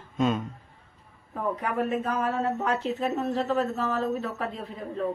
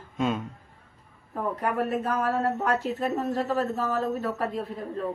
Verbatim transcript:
तो क्या बोलते गाँव वालों ने बातचीत करी उनसे, तो गाँव वालों को भी धोखा दिया फिर लोग।